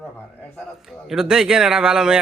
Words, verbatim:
এটা দেখেন, এটা ভালো মেয়ে।